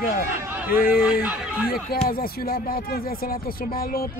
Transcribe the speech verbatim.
Et qui écrase sur la barre transversale, attention ballon.